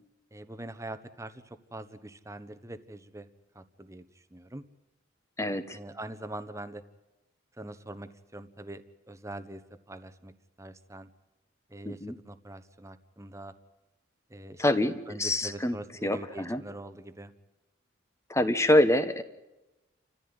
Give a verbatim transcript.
Eee, bu beni hayata karşı çok fazla güçlendirdi ve tecrübe kattı diye düşünüyorum. Evet. Eee, aynı zamanda ben de sana sormak istiyorum, tabii özel değilse paylaşmak istersen, eee, Hı hı. yaşadığın operasyon hakkında, eee, işte, Tabii, öncesinde ve sıkıntı sonrasında ne gibi yok. Hı hı. değişimler oldu gibi. Tabii, şöyle